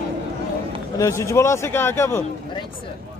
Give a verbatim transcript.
Ana, uchinchi bolasi ekan aka bu. Birinchisi.